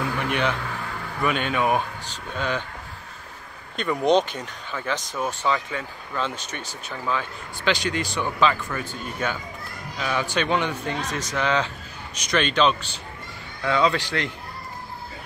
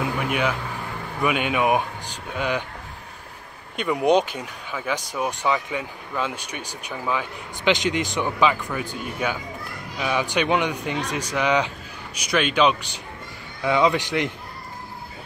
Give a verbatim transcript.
when you're running or uh, even walking, I guess, or cycling around the streets of Chiang Mai, especially these sort of back roads that you get. Uh, I'd say one of the things is uh, stray dogs. Uh, obviously